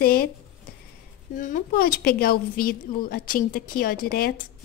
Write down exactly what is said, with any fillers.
Você não pode pegar o vidro, a tinta aqui, ó, direto